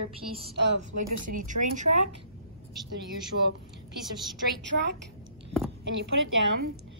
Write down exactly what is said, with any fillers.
piece of Lego City Train Track, just the usual piece of straight track, and you put it down,